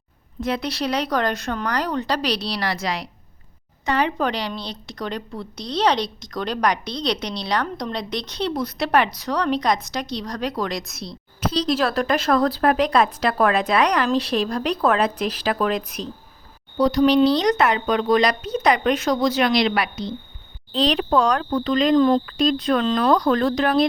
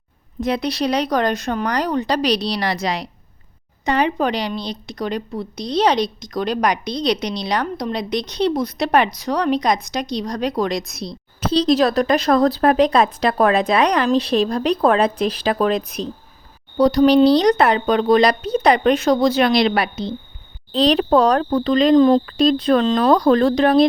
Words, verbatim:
যাতে সেলাই করার সময় উল্টা বেরিয়ে না যায়। তারপরে আমি একটি করে পুঁতি আর একটি করে বাটি গেঁথে নিলাম। তোমরা দেখেই বুঝতে পারছো আমি কাজটা কিভাবে করেছি। ঠিক যতটা সহজভাবে কাজটা করা যায় আমি সেইভাবেই করার চেষ্টা করেছি। প্রথমে নীল, তারপর গোলাপি, তারপরে সবুজ রঙের বাটি। এরপর পুতুলের মুখটির জন্য হলুদ রঙের